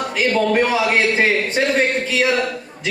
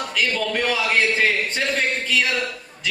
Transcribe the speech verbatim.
ਇਹ ਬੰਬੇੋਂ ਆ ਗਏ ਇੱਥੇ ਸਿਰਫ ਇੱਕ ਕੀ ਯਾਰ